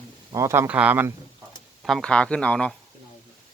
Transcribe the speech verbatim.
อ๋อทำขามันทำขาขึ้นเอาเนาะ